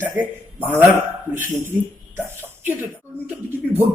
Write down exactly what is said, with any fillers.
তাকে বাংলার পুলিশ মন্ত্রী তার সবচেয়ে কর্মী তো বিজেপি ভোট